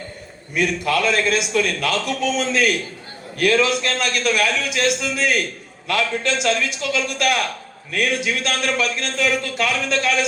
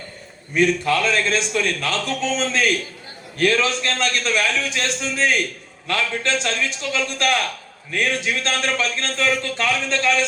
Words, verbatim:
మీరు కాలర్ ఎగరేసుకొని నాకు భూమి ఉంది, ఏ రోజుకైనా నాకు ఇంత వాల్యూ చేస్తుంది, నా బిడ్డలు చదివించుకోగలుగుతా, నేను జీవితాంతరం బతికినంత వరకు కాలు మీద కాలు